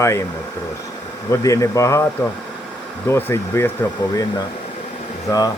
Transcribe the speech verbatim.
Даємо трошки. Води небагато, досить швидко повинна за